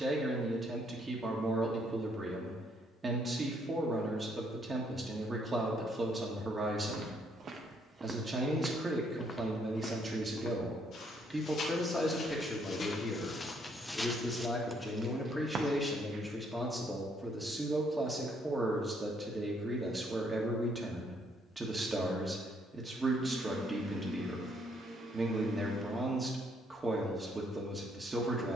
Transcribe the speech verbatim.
dagger in the attempt to keep our moral equilibrium, and see forerunners of the tempest in every cloud that floats on the horizon. As a Chinese critic complained many centuries ago, people criticize a picture by their ear. It is this lack of genuine appreciation that is responsible for the pseudo-classic horrors that today greet us wherever we turn. To the stars, its roots struck deep into the earth, mingling their bronzed coils with those of the silver dragon